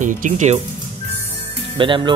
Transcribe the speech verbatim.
thì chín triệu. Bên em luôn